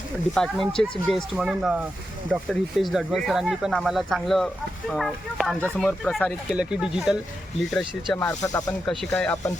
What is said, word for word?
डिपार्टमेंटचेच guest म्हणून doctor Hitesh दडवळ सरांनी पण आम्हाला चांगलं आमच्यासमोर प्रसारित केलं की डिजिटल लिटरसीच्या मार्फत आपण कशी काय आपण